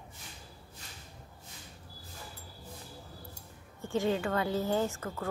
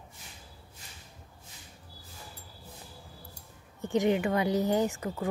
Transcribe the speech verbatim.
एक रेड वाली है, इसको